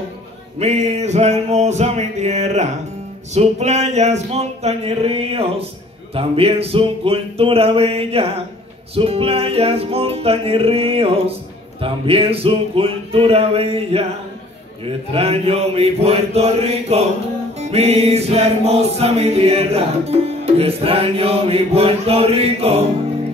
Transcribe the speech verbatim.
Mi hermosa mi tierra, sus playas, montañas y ríos, también su cultura bella. Sus playas, montañas y ríos, también su cultura bella. Yo extraño mi Puerto Rico, mi isla hermosa, mi tierra. Yo extraño mi Puerto Rico,